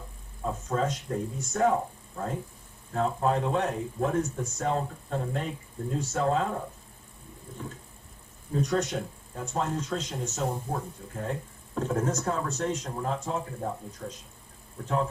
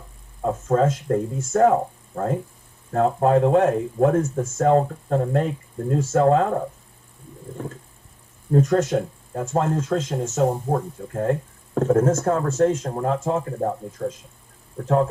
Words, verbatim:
a fresh baby cell, right? Now, by the way, what is the cell going to make the new cell out of? Nutrition. That's why nutrition is so important, okay? But in this conversation, we're not talking about nutrition. We're talking